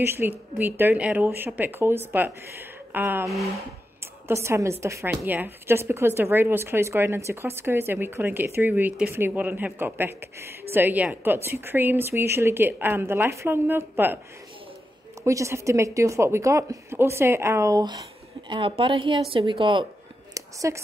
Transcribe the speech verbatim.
Usually we don't at all shop at Coles, but um, this time is different, yeah. Just because the road was closed going into Costco's and we couldn't get through, we definitely wouldn't have got back. So yeah, got two creams. We usually get um, the Lifelong milk, but we just have to make do with what we got. Also our, our butter here, so we got six